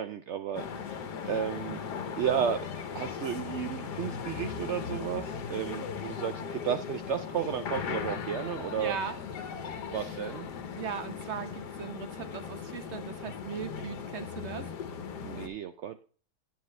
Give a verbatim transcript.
krank, aber ähm, ja, hast du irgendwie ein Lieblingsgericht oder sowas? Ähm, wo du sagst, okay, das, wenn ich das koche, dann koche ich aber auch gerne, oder ja. Was denn? Ja, und zwar gibt es ein Rezept aus Ostfriesland, das heißt Mehlblüt, kennst du das? Nee, oh Gott.